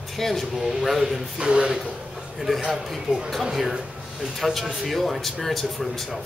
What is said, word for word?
tangible rather than theoretical, and to have people come here and touch and feel and experience it for themselves.